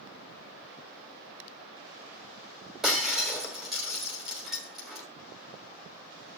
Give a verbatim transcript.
(no speech)